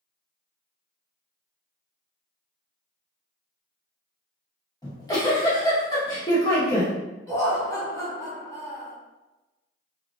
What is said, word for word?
You're quite good.